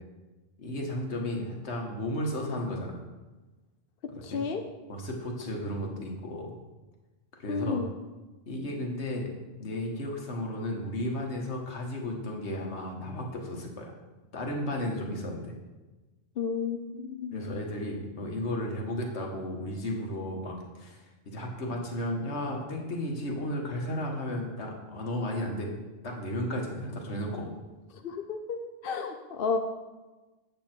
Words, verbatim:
이게 장점이 살짝 몸을 써서 하는 거잖아. 그렇게 그치? 뭐 스포츠 그런 것도 있고. 그래서 음, 이게 근데 내 기억상으로는 우리 반에서 가지고 있던 게 아마 나밖에 없었을 거야. 다른 반에는 좀 있었는데. 음, 그래서 애들이 어, 이거를 해보겠다고 우리 집으로 막 이제 학교 마치면 야 땡땡이 집 오늘 갈 사람 하면 딱 아, 너무 많이 안 돼. 딱 네 명까지 딱 정해놓고 어,